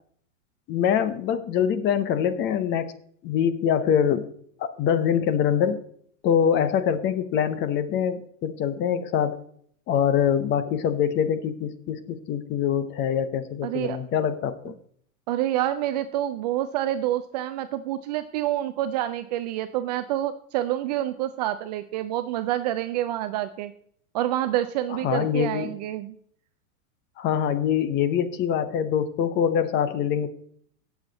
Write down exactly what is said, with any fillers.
मैं बस जल्दी प्लान कर लेते हैं नेक्स्ट वीक या फिर दस दिन के अंदर अंदर। तो ऐसा करते हैं कि प्लान कर लेते हैं, फिर चलते हैं एक साथ। और बाकी सब देख लेते हैं कि किस किस किस चीज़ की ज़रूरत है या कैसे कैसे अरे करना है। क्या लगता है आपको? अरे यार, मेरे तो बहुत सारे दोस्त हैं, मैं तो पूछ लेती हूँ उनको जाने के लिए, तो मैं तो चलूंगी उनको साथ लेके, बहुत मजा करेंगे वहां जाके और वहां दर्शन भी हाँ करके ये भी। आएंगे। हाँ हाँ, ये ये भी अच्छी बात है, दोस्तों को अगर साथ ले लेंगे